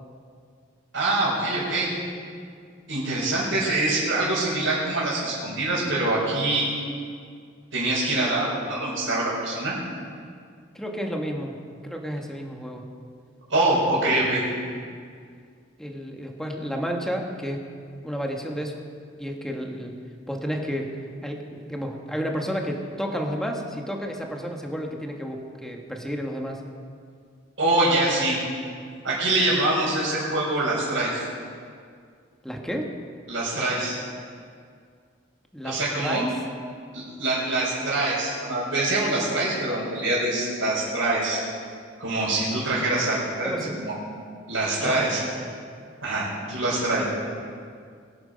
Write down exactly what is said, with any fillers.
Ah, okey, okey. Interesante, es es algo similar como a las escondidas, pero aquí tenías que ir a dar a donde estaba la persona. Creo que es lo mismo, creo que es ese mismo juego. Oh, okey, okey. El y después la mancha, que es una variación de eso, y es que el vos tenés que hay, digamos, hay una persona que toca a los demás, si toca, esa persona se vuelve el que tiene que bu que perseguir a los demás. Oye, sí. Aquí le llamábamos a ese juego Las Traes. ¿Las qué? Las Traes. O sea, ¿Las como traes? la las traes. Ah, le decíamos Las Traes, pero en realidad es Las Traes, como si tú trajeras algo, ¿verdad? O sea, como las Ah, traes. ya. Ajá, tú las traes.